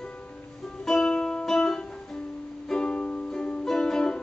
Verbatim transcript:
(no speech)